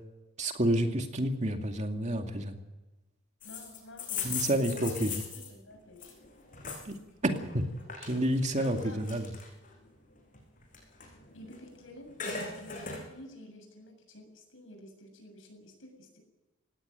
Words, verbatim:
Psikolojik üstünlük mü yapacaksın? Ne yapacaksın? Şimdi sen ilk okuyun. Şimdi ilk sen okudun hadi. İbibiklerin iyice iyileştirmek için istin geliştirici bir şey istif istif.